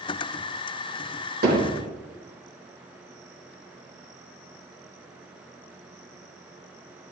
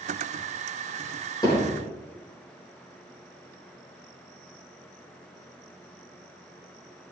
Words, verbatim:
(no speech)